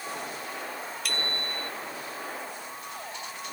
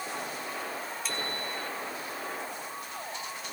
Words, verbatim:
(no speech)